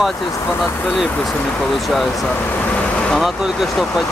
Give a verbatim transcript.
Над троллейбусами получается. Она только что поднялась.